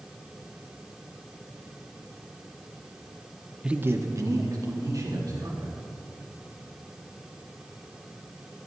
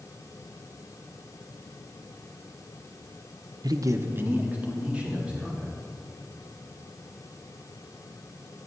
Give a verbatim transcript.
Did he give any explanation of his conduct?